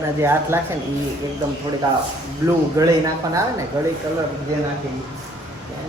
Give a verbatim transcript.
જે હાથ લાગશે ને એ એકદમ થોડીક આ બ્લુ ગળી નાખવાના આવે ને, ગળી કલર જે નાખી